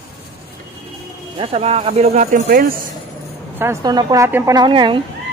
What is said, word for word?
Yan, sa mga kabilog natin friends, sandstorm na po natin panahon ngayon.